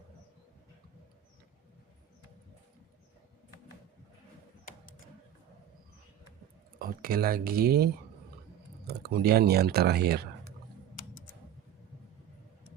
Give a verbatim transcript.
Oke lagi. Nah, kemudian yang terakhir.